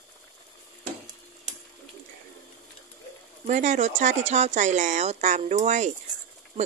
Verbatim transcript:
เมื่อได้รสชาติที่ชอบใจแล้วตามด้วยหมึ